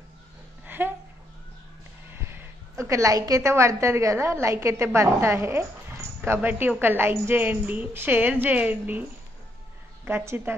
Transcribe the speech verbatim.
ఒక లైక్ అయితే పడుతుంది కదా, లైక్ అయితే బంతాహే కాబట్టి ఒక లైక్ చేయండి, షేర్ చేయండి ఖచ్చితంగా.